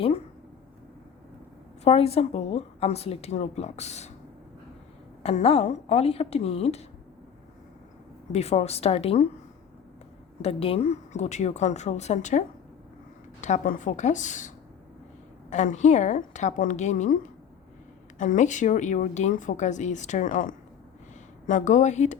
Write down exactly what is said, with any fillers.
For example, I'm selecting Roblox. And now all you have to need before starting the game, go to your control center, tap on focus, and here tap on gaming and make sure your game focus is turned on. Now go ahead